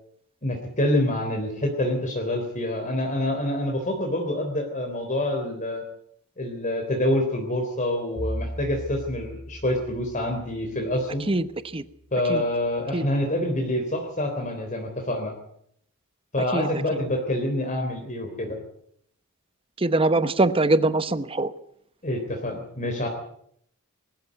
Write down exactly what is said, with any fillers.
إنك تتكلم عن الحتّة اللي أنت شغّال فيها، أنا أنا أنا أنا بافكّر برضه أبدأ موضوع ال التداول في البورصة، ومحتاج أستثمر شوية فلوس عندي في الأسهم، أكيد، أكيد، أكيد، أكيد، فإحنا هنتقابل بالليل صح؟ الساعة تمانية زي ما اتفقنا، أكيد، فعايزك بقى أكيد. تبقى تكلمني أعمل إيه وكده. أكيد أنا هابقى مستمتع جدًا أصلًا بالحوار. اتفقنا، ماشي ع